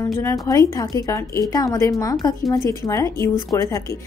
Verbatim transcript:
নিমন্ত্রণার ঘরেই থাকে, কারণ এটা আমাদের মা কাকিমা জেঠিমারা ইউজ করে থাকে।